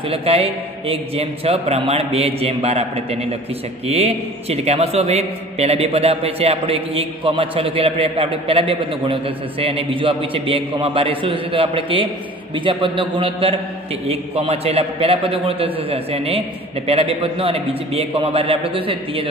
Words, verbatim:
શું લખાય? એક જેમ છ પ્રમાણ બે જેમ બાર આપણે તેને લખી શકીએ છીએ. એટલે કે આમાં શું હવે પહેલા બે પદ આપે છે આપણે એક કોમા છ લખ્યું આપણે આપણે પહેલા બે પદનો ગુણોત્તર થશે અને બીજું આપ્યું છે બે કોમા બાર એ શું થશે? તો આપણે કે બીજા પદનો ગુણોત્તર કે એક કોમા છ એટલે પહેલા પદનો ગુણોત્તર થશે અને પહેલા બે પદનો અને બીજી બે કોમા બાર આપણે કયું છે?